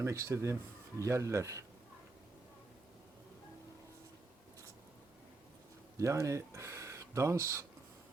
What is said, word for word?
Demek istediğim yerler. Yani dans